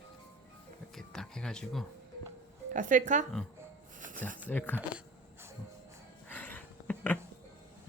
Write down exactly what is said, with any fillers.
이렇게 딱 해가지고. 아 셀카? 어. 자 셀카.